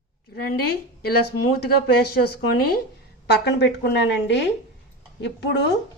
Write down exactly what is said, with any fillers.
చూడండి ఇలా స్మూత్గా పేస్ట్ చేసుకొని పక్కన పెట్టుకున్నానండి. ఇప్పుడు